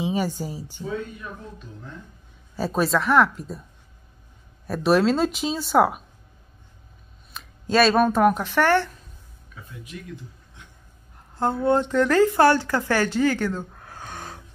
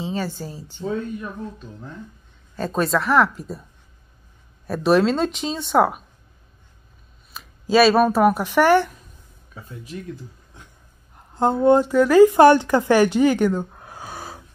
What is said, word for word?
Minha gente. Foi e já voltou, né? É coisa rápida. É dois minutinhos só. E aí, vamos tomar um café? Café digno? Ah, outra, eu nem falo de café digno.